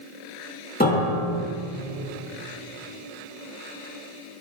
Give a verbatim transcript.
(no speech)